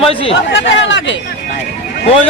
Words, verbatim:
লাগে